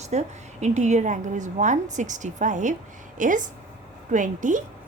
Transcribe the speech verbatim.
the interior angle is one sixty-five is twenty